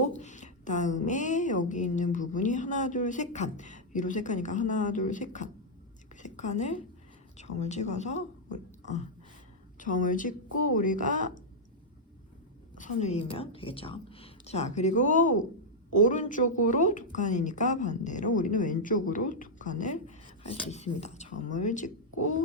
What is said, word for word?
그 다음에 여기 있는 부분이 하나, 둘, 세 칸. 위로 세 칸이니까 하나, 둘, 세 칸. 이렇게 세 칸을 점을 찍어서 어, 점을 찍고 우리가 선을 이으면 되겠죠. 자, 그리고 오른쪽으로 두 칸이니까 반대로 우리는 왼쪽으로 두 칸을 할 수 있습니다. 점을 찍고